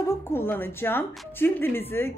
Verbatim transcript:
Sabun kullanacağım. Cildimizi